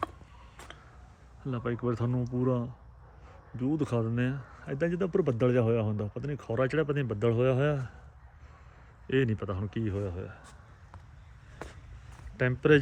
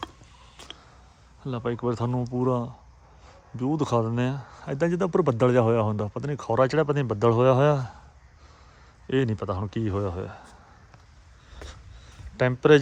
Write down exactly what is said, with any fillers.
ਲੈ ਆਪਾਂ ਇੱਕ ਵਾਰ ਤੁਹਾਨੂੰ ਪੂਰਾ ਵਿਊ ਦਿਖਾ ਦਿੰਦੇ ਹਾਂ। ਇੱਦਾਂ ਜਿੱਦਾਂ ਉੱਪਰ ਬੱਦਲ ਜਿਹਾ ਹੋਇਆ ਹੁੰਦਾ, ਪਤਾ ਨਹੀਂ ਖੌਰਾ ਚੜਿਆ, ਪਤਾ ਨਹੀਂ ਬੱਦਲ ਹੋਇਆ ਹੋਇਆ, ਇਹ ਨਹੀਂ ਪਤਾ ਹੁਣ ਕੀ ਹੋਇਆ ਹੋਇਆ। ਟੈਂਪਰੇਚਰ